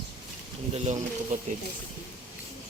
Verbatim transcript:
Yung dalawang kapatid.